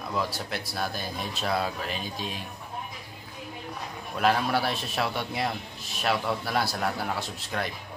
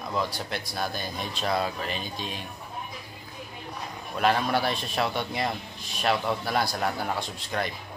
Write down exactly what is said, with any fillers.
about sa pets natin, hedgehog or anything. Uh, wala na muna tayo sa shoutout ngayon. Shoutout na lang sa lahat na nakasubscribe.